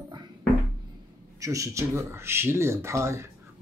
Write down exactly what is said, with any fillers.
就是这个洗脸胎。